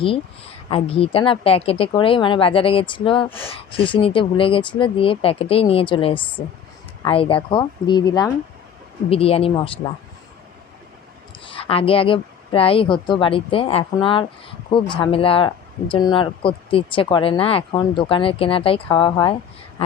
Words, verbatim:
ঘি, আর ঘিটা না প্যাকেটে করেই মানে বাজারে গেছিলো, শিশি নিতে ভুলে গেছিলো, দিয়ে প্যাকেটেই নিয়ে চলে এসছে। আর এই দেখো দিয়ে দিলাম বিরিয়ানি মশলা। আগে আগে প্রায় হতো বাড়িতে, এখন আর খুব ঝামেলার জন্য আর করতে ইচ্ছে করে না, এখন দোকানের কেনাটাই খাওয়া হয়।